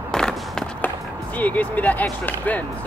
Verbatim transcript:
See, it gives me that extra spin.